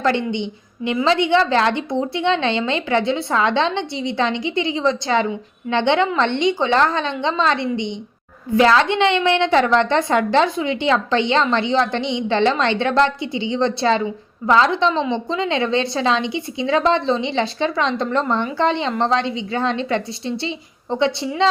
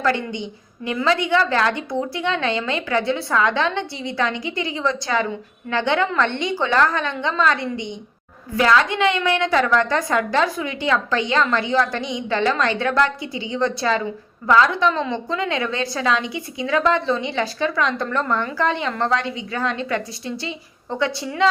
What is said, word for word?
పడింది. నెమ్మదిగా వ్యాధి పూర్తిగా నయమై ప్రజలు సాధారణ జీవితానికి తిరిగి వచ్చారు. నగరం మళ్లీ కోలాహలంగా మారింది. వ్యాధి నయమైన తర్వాత సర్దార్ సురిటి అప్పయ్య మరియు అతని దళం హైదరాబాద్కి తిరిగి వచ్చారు. వారు తమ మొక్కును నెరవేర్చడానికి సికింద్రాబాద్లోని లష్కర్ ప్రాంతంలో మహంకాళి అమ్మవారి విగ్రహాన్ని ప్రతిష్ఠించి ఒక చిన్న